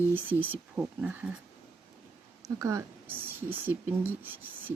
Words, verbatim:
สี่สิบหกนะคะแล้วก็สี่สิบเป็นยี่สิบ